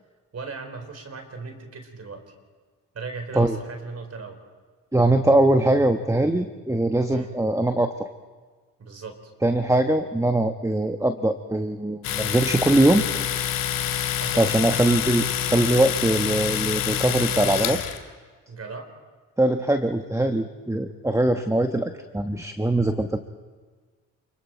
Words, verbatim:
وانا يا عم هخش معاك تمرينة الكتف دلوقتي. راجع كده بس طيب، الحاجات اللي انا قلتها الاول. يعني انت اول حاجه قلتها لي آه، لازم امم آه، انام اكتر. بالظبط. تاني حاجه ان انا آه، ابدا آه، ما انزلش كل يوم عشان اخلي اخلي وقت للريكفري بتاع العضلات. جدع. تالت حاجه قلتها لي آه، اغير في نوعيه الاكل، يعني مش مهم اذا كنت